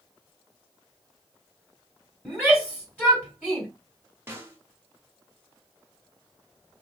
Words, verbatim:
Mister Peanut.